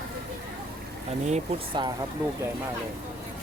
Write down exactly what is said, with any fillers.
อันนี้พุทราครับลูกใหญ่มากเลย